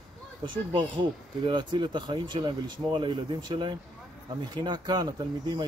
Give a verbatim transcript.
פשוט ברחו כדי להציל את החיים שלהם ולשמור על הילדים שלהם. המכינה כאן, התלמידים